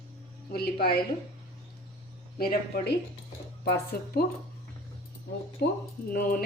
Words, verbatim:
ఉల్లిపాయలు, మిరప్పొడి, పసుపు, ఉప్పు, నూనె